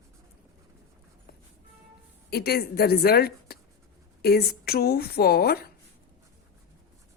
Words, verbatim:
It is the result is true for